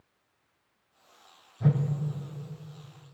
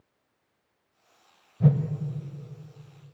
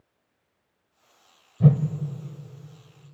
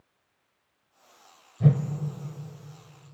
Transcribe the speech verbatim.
(no speech)